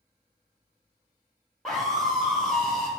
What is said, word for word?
(no speech)